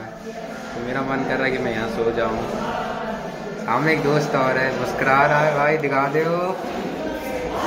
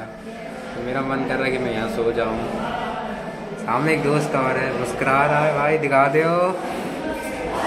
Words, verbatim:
तो मेरा मन कर रहा है कि मैं यहाँ सो जाऊँ। सामने एक दोस्त और है, मुस्कुरा रहा है भाई, दिखा दो।